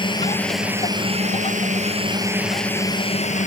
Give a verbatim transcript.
(no speech)